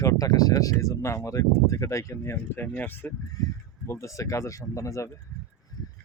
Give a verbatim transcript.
ওর টাকা শেষ, এই জন্য আমার ঘুম থেকে ডাইকে নিয়ে আমি নিয়ে আসছে, বলতেছে কাজের সন্ধানে যাবে।